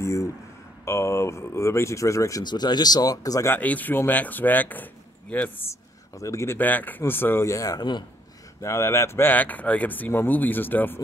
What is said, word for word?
review of The Matrix Resurrections, which I just saw because I got H B O Max back. Yes, I was able to get it back. So yeah, now that that's back, I get to see more movies and stuff.